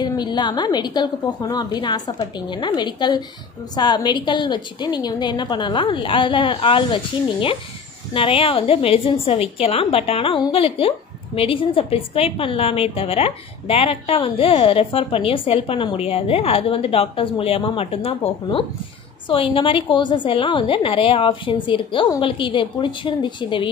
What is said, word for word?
எதுவும் இல்லாமல் மெடிக்கலுக்கு போகணும் அப்படின்னு ஆசைப்பட்டீங்கன்னா மெடிக்கல் சா மெடிக்கல் வச்சுட்டு நீங்கள் வந்து என்ன பண்ணலாம், அதில் ஆள் வச்சு நீங்கள் நிறையா வந்து மெடிசின்ஸை விற்கலாம். பட் ஆனால் உங்களுக்கு மெடிசின்ஸை ப்ரிஸ்கிரைப் பண்ணலாமே தவிர டைரெக்டாக வந்து ரெஃபர் பண்ணியோ செல் பண்ண முடியாது. அது வந்து டாக்டர்ஸ் மூலியமாக மட்டும்தான் போகணும். ஸோ இந்த மாதிரி கோர்சஸ் எல்லாம் வந்து நிறைய ஆப்ஷன்ஸ் இருக்குது. உங்களுக்கு இது பிடிச்சிருந்துச்சு இந்த வீடியோ